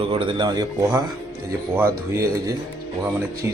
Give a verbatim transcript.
করে দিলাম আগে পোহা, এই যে পোহা ধুয়ে এই যে পোহা মানে চিজ